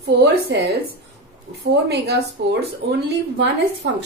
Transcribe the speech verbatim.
four cells, four megaspores, only one is functional.